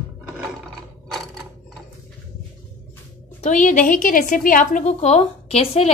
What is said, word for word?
तो ये दही की रेसिपी आप लोगों को कैसे